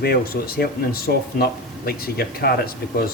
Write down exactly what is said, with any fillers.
well, so it's helping and soften up like say your carrots, because